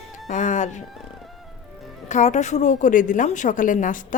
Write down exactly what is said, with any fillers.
আর খাওয়াটা শুরু করে দিলাম সকালের নাস্তা।